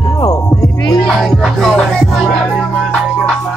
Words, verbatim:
Oh, baby.